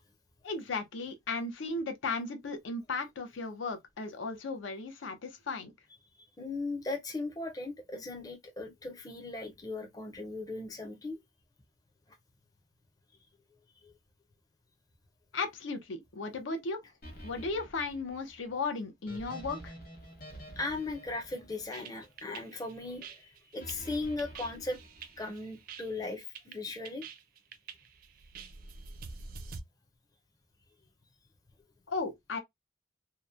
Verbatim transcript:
Exactly, and seeing the tangible impact of your work is also very satisfying. Mm, that's important, isn't it, uh, to feel like you are contributing something? Absolutely. What about you? What do you find most rewarding in your work? I'm a graphic designer, and for me, it's seeing a concept come to life visually. Oh, I